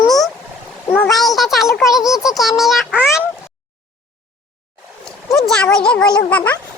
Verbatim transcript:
মোবাইলটা চালু করে দিয়েছে, ক্যামেরা অন। তুই যা বলবে বলুক বাবা,